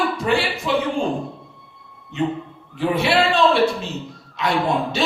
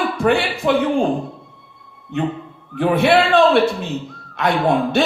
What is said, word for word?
I'm praying for you. You, you're here now with me. I want this.